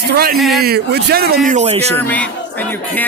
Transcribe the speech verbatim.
threaten me with genital mutilation. Me and you can't